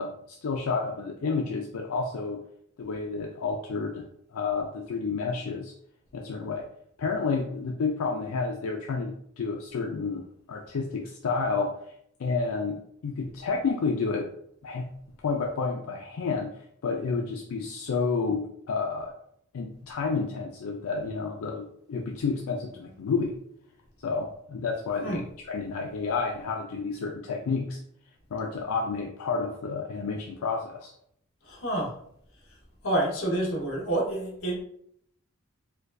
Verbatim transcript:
uh, still shot of the images, but also the way that it altered uh, the three D meshes in a certain way. Apparently, the big problem they had is they were trying to do a certain artistic style, and you could technically do it point by point by hand, but it would just be so uh, in time intensive that, you know, the it'd be too expensive to make the movie. So that's why they trained in A I and how to do these certain techniques in order to automate part of the animation process. Huh. All right. So there's the word. Oh, it, it